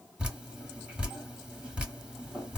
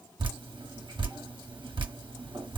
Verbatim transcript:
(no speech)